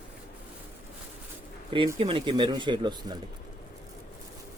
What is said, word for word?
క్రీమ్కి మనకి మెరూన్ షేడ్లో వస్తుందండి.